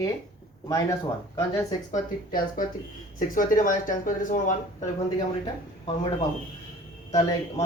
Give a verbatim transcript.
এ minus one, কারণ জানি sex square three tan square three sex square three minus tan square three সমান one, তাহলে ওখান থেকে আমরা এটা ফর্মুলাটা পাবো। তাহলে